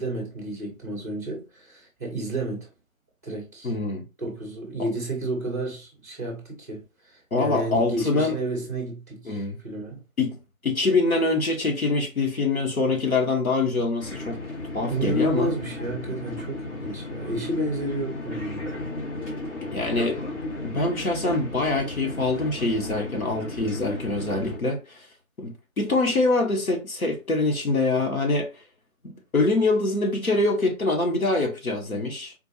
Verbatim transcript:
İzlemedim diyecektim az önce. Ya izlemedim direkt. Hmm. dokuz, yedi sekiz o kadar şey yaptı ki. Valla yani altının evresine gittik hmm. filme. iki binden önce çekilmiş bir filmin sonrakilerden daha güzel olması çok tuhaf geliyor ama. İnanılmaz bir şey hakikaten, çok ilginç. Eşi benzeriyor. Yani ben şahsen bayağı keyif aldım şeyi izlerken, altıyı izlerken özellikle. Bir ton şey vardı sektörün içinde ya. Hani Ölüm Yıldızı'nı bir kere yok ettin, adam bir daha yapacağız demiş.